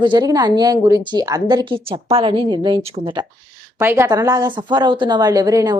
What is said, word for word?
జరిగిన అన్యాయం గురించి అందరికీ చెప్పాలని నిర్ణయించుకుందట. పైగా తనలాగా సఫర్ అవుతున్న వాళ్ళు ఎవరైనా